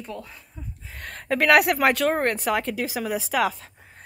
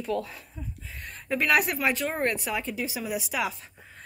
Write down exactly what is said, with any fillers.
people. It'd be nice if my jewelry would sell. I could do some of this stuff.